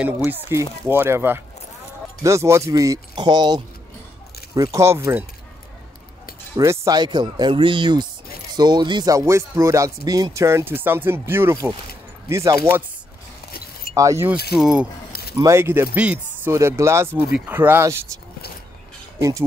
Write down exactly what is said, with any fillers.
and whiskey, whatever. This is what we call recovering, recycle, and reuse. So these are waste products being turned to something beautiful. These are what are used to make the beads. So the glass will be crushed into